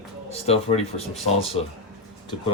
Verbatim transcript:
Stuff ready for some salsa to put